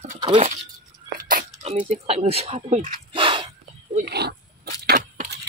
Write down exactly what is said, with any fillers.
Ui, mình sẽ phải một sát thôi. Ui.